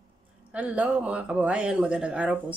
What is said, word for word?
Hello mga kababayan, magandang araw po